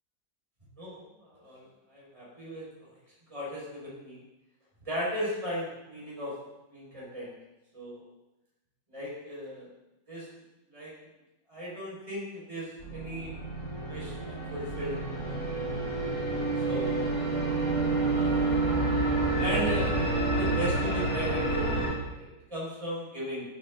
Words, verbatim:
No, uh, I'm happy with what God has given me. That is my meaning of being content. So, like, uh, this, like, I don't think there's any wish unfulfilled in the world. So, uh, and uh, the best thing is, like I told you, it comes from giving.